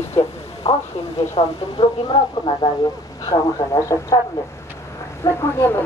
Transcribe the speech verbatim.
W osiemdziesiątym drugim roku nadaje książę Leszek Czarny. My płyniemy